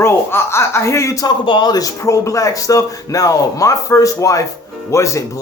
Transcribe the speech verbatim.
Bro, I, I hear you talk about all this pro-black stuff. Now, my first wife wasn't black.